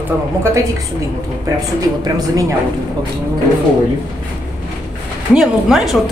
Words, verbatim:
Ну-ка отойди-ка сюда, вот, вот прям сюда, вот прям за меня. Вот, вот, вот. Кайфовый лифт. Не, ну знаешь, вот